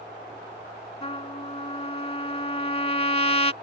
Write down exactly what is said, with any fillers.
(no speech)